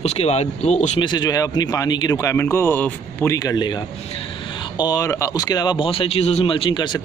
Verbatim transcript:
उसके बाद वो उसमें से जो है अपनी पानी की रिक्वायरमेंट को पूरी कर लेगा। और उसके अलावा बहुत सारी चीज़ों से मल्चिंग कर सकते